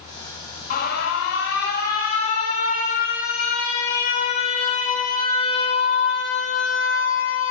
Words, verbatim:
(no speech)